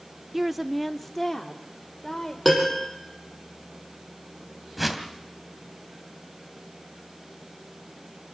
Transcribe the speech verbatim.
Here is a man stabbed. Died.